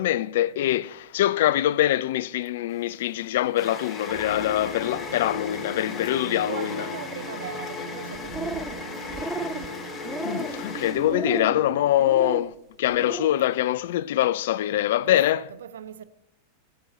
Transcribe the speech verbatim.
e se ho capito bene tu mi, spingi, mi spingi diciamo per l'autunno, per, la, per, la, per Halloween, per il periodo di Halloween. Ok, devo vedere, allora mo chiamerò su, la chiamo subito e ti farò sapere, va bene?